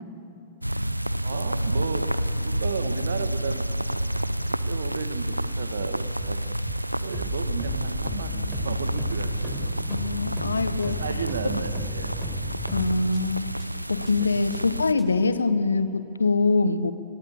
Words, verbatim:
아, 뭐 물가가 우리나라보다는 좀 오래 정도 비싸다고 하지. 먹으면 한 삼만 원 먹는 것 같아요. 아이고. 싸지는 않아요. 예. 아, 뭐 근데 두바이 내에서는 보통 뭐